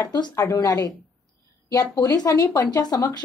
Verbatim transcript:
कारतूस आढळून आले। यात पोलिसांनी पंचासमक्ष